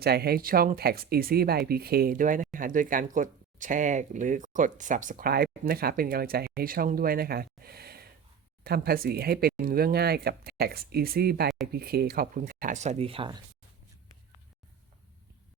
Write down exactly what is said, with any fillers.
ใจให้ช่อง Tax Easy by พี เค ด้วยนะคะโดยการกดแชร์หรือกด Subscribe นะคะเป็นกำลังใจให้ช่องด้วยนะคะทำภาษีให้เป็นเรื่องง่ายกับ Tax Easy by พี เค ขอบคุณค่ะสวัสดีค่ะ